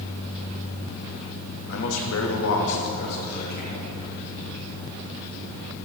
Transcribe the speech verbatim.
I must bear the loss as best as I can.